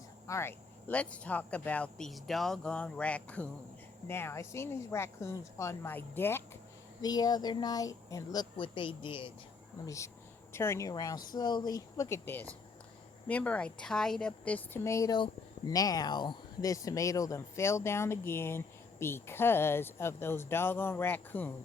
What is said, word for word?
Alright, let's talk about these doggone raccoons. Now, I seen these raccoons on my deck the other night, and look what they did. Let me turn you around slowly. Look at this. Remember I tied up this tomato? Now, this tomato then fell down again because of those doggone raccoons.